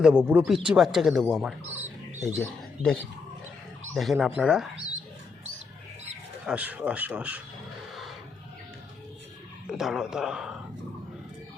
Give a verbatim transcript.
দেবো, পুরো পিচ্চি বাচ্চাকে দেবো আমার। এই যে দেখেন দেখেন আপনারা, আসো আসো আসো, দাঁড়াও দাঁড়াও।